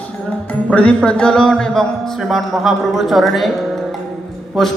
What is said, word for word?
প্রদীপ প্রজ্বলন এবং শ্রীমান মহাপ্রভুর চরণে পুষ্প